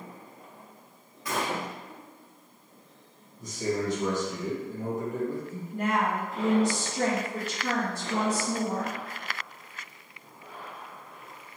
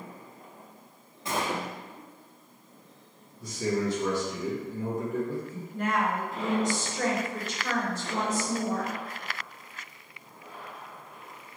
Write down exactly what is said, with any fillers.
The sailors rescued it in order to now Grim's strength returns once more.